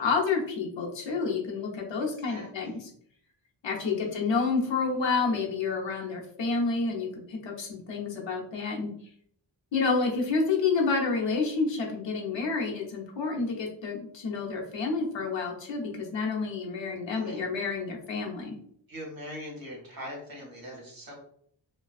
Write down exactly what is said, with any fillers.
other people too. You can look at those kind of things. After you get to know them for a while, maybe you're around their family and you can pick up some things about that. And, you know, like if you're thinking about a relationship and getting married, it's important to get their, to know their family for a while too, because not only are you marrying them, but you're marrying their family. You're marrying the entire family, that is so